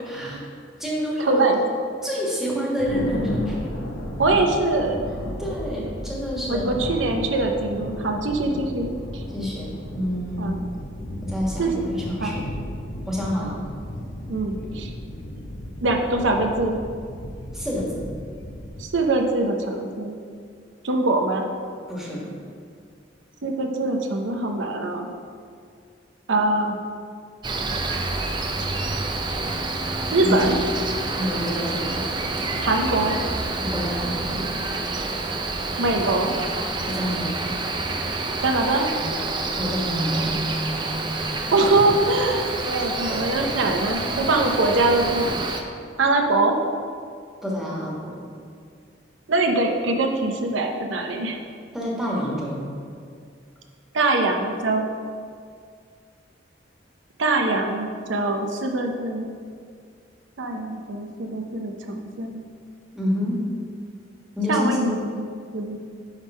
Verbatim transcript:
京东口味最喜欢的日本城市。我也是。对，真的是。我我去年去了京都。好，继续继续继续。嗯嗯，我再想一个城市。我想好了。嗯，两多少个字？四个字。四个字的城市。中国吗？不是。四个字的城市好难啊。啊。日本。韩国。美国。加拿大。哦，我们要讲了，不放国家的字。阿拉伯。不在阿拉伯。那你给给个提示呗，在哪里？它在大洋洲。大洋洲。大洋洲四个字。大洋洲四个字的城市。嗯哼。夏威夷。